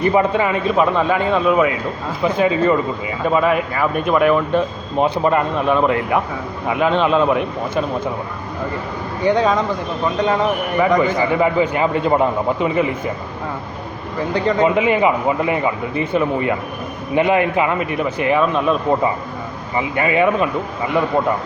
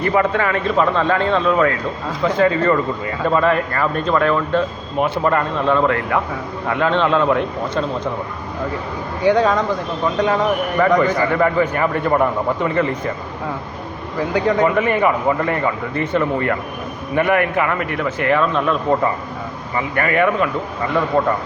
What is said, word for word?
ഈ പടത്തിനാണെങ്കിൽ പടം നല്ലതാണെങ്കിൽ നല്ലൊരു പറയുള്ളൂ, പക്ഷേ റിവ്യൂ കൊടുക്കുള്ളൂ. എൻ്റെ പടം ഞാൻ അഭിനയിച്ച പടം കൊണ്ട് മോശം പടമാണെങ്കിൽ നല്ലതാണ് പറയില്ല, നല്ലതാണെങ്കിൽ നല്ലതാണ് പറയും, മോശമാണ് മോശമാണ് പറയും. ഓക്കെ, ഏതാ കാണാൻ പോകുന്നത്? കൊണ്ടലാണോ? Bad boys. അത് ബാഡ് ബോയ്സ് ഞാൻ അഭിനയിച്ച പടമാണല്ലോ, പത്ത് മണിക്ക് റിലീസ് ചെയ്യണം. എന്തൊക്കെയാണ്? കൊണ്ടൽ ഞാൻ കാണും, കൊണ്ടൽ ഞാൻ കാണും. പ്രതീക്ഷയുള്ള മൂവിയാണ്. ഇന്നലെ എനിക്ക് കാണാൻ പറ്റിയില്ല, പക്ഷേ ഏറെ നല്ല റിപ്പോർട്ടാണ്. ഞാൻ ഏറെ കണ്ടു, നല്ല റിപ്പോർട്ടാണ്.